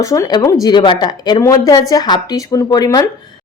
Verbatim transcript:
রসুন এবং জিরে বাটা। এর মধ্যে আছে হাফ টিস্পুন পরিমাণ